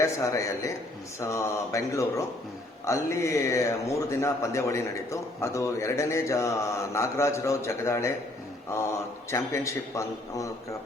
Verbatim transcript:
S R I ಅಲ್ಲಿ ಬೆಂಗಳೂರು ಅಲ್ಲಿ ಮೂರು ದಿನ ಪಂದ್ಯಾವಳಿ ನಡೀತು. ಅದು ಎರಡನೇ ಜ ನಾಗರಾಜರಾವ್ ಜಗದಾಳೆ ಚಾಂಪಿಯನ್ಶಿಪ್